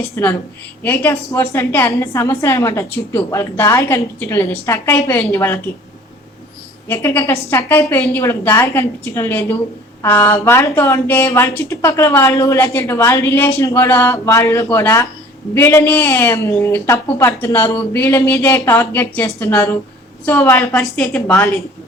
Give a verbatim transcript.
చేస్తున్నారు. Eight of sports అంటే అన్ని సమస్యలు అనమాట. చుట్టూ వాళ్ళకి దారి కనిపించడం లేదు, స్టక్ అయిపోయింది. వాళ్ళకి ఎక్కడికక్కడ స్టక్ అయిపోయింది, వాళ్ళకి దారి కనిపించడం లేదు. వాళ్ళతో అంటే వాళ్ళ చుట్టుపక్కల వాళ్ళు లేకపోతే వాళ్ళ రిలేషన్ కూడా వాళ్ళు కూడా వీళ్ళని తప్పు పడుతున్నారు, వీళ్ళ మీదే టార్గెట్ చేస్తున్నారు. సో వాళ్ళ పరిస్థితి అయితే బాగాలేదు.